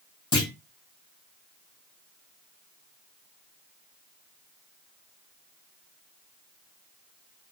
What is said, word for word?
(no speech)